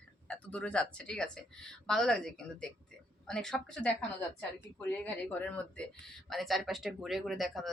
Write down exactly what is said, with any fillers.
এত দূরে যাচ্ছে, ঠিক আছে, ভালো লাগছে কিন্তু দেখতে, অনেক সব কিছু দেখানো যাচ্ছে আর কি, ঘুরিয়ে ঘাড়িয়ে ঘরের মধ্যে মানে চারপাশটা ঘুরে ঘুরে দেখানো